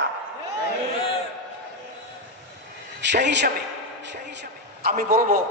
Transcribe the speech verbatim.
সেই হিসাবে আমি বলবো